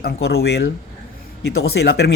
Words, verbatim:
ang Coruel. Dito ko sila permit